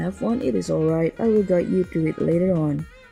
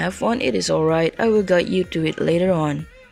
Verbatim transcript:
Have fun, it is alright, I will guide you to it later on.